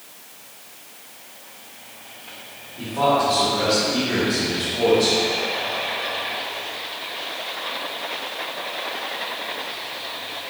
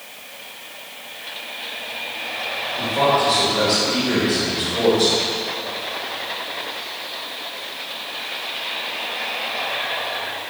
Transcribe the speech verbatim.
Infatti, sopra Icarus e discorsi